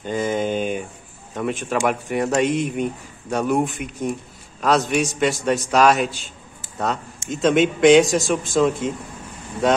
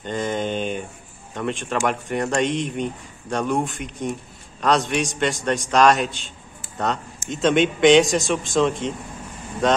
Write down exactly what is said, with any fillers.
É, realmente eu trabalho com freio da Irving, da Lufkin, às vezes peço da Starrett, tá? E também peço essa opção aqui